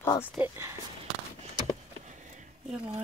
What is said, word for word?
paused it. Yeah,